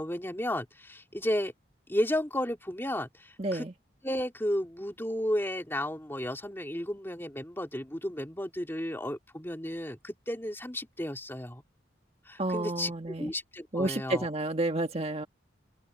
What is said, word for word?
왜냐면 이제 예전 거를 보면 네. 그때 그 무도에 나온 뭐 여섯 명 일곱 명의 멤버들 무도 멤버들을 어 보면은 그때는 삼십 대였어요. 근데 어 지금은 네. 오십 대인 오십 거예요. 대잖아요. 네 맞아요.